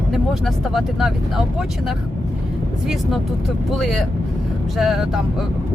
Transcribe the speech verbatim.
не можна ставати навіть на обочинах. Звісно, тут були вже там